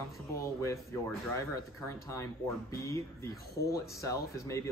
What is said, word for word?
comfortable with your driver at the current time, or B, the hole itself is maybe